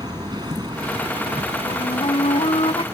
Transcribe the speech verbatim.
(no speech)